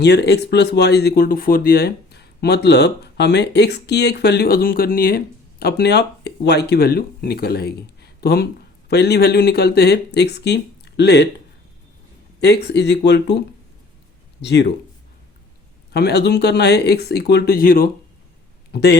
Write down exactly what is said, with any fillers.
Year x plus Y is equal to four दिया है, मतलब हमें x की एक वैल्यू अज्यूम करनी है, अपने आप y की वैल्यू निकल आएगी। तो हम पहली वैल्यू निकालते हैं x की, late x is equal to zero, हमें अज्यूम करना है x equal to zero, then